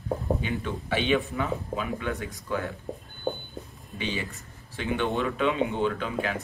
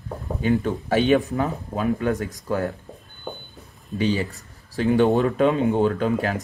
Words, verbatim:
into if na one plus x square dx. So இந்த ஒரு term இங்க ஒரு term cancel